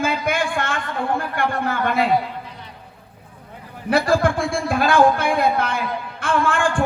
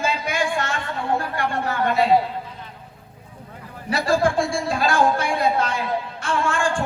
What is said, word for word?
पे सास बहू में कब ना बने, न तो प्रतिदिन झगड़ा होता ही रहता है। अब हमारा